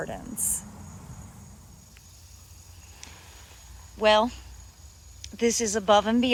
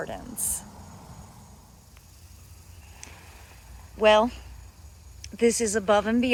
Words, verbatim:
gardens. Well, this is above and beyond.